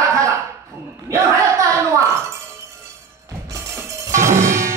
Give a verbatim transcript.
看看，明还要带路啊！